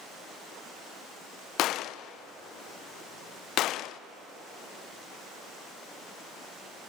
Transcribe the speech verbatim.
(no speech)